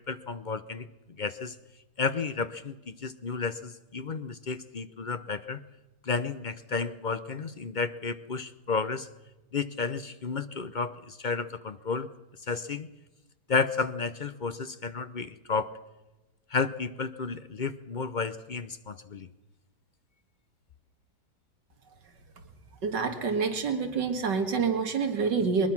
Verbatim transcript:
from volcanic gases. Every eruption teaches new lessons. Even mistakes lead to the better planning next time. Volcanoes in that way push progress. They challenge humans to adopt instead of the control, assessing that some natural forces cannot be stopped, help people to li- live more wisely and responsibly. That connection between science and emotion is very real.